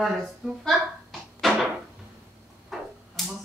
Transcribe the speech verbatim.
La estufa.